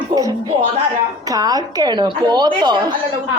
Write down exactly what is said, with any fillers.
കാക്കയാണോ പോത്തോ?